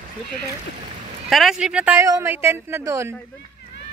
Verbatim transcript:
Tara, sleep na tayo. May tent na doon.